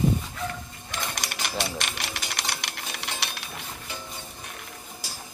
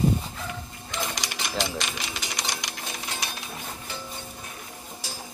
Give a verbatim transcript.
Yan guys.